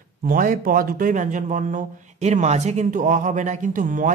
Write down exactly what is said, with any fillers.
ময়ে প দুটোই ব্যঞ্জনবর্ণ, এর মাঝে কিন্তু অ হবে না, কিন্তু ম